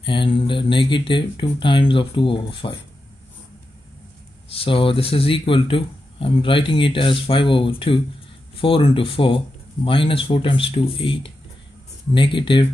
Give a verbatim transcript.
and negative two times of two over five. So this is equal to, I'm writing it as five over two, four into four, minus four times two, eight, negative